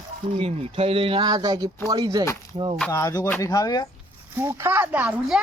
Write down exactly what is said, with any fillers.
મીઠાઈ લઈને આ જાય કે પડી જાય કાજુ કતરી ખાવી તું ખા દારૂ લે